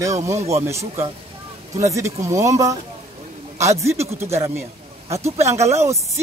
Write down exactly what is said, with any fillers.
Leo Mungu ameshuka, tunazidi kumuomba azidi kutugaramia, atupe angalau si